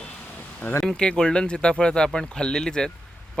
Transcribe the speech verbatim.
नेमके गोल्डन सीताफळ तर आपण खाल्लेलीच आहेत,